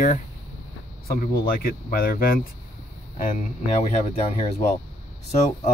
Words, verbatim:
here. Some people like it by their vent, and now we have it down here as well. So uh,